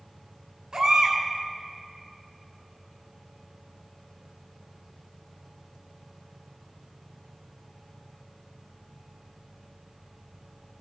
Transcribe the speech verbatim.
(no speech)